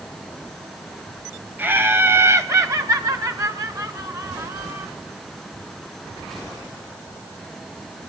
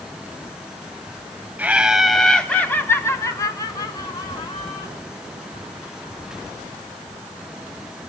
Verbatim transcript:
(no speech)